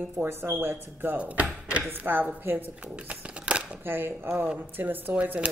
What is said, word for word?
for somewhere to go with this Five of Pentacles. Okay, um, Ten of Swords and the